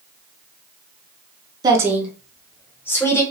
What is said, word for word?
thirteen. Swedish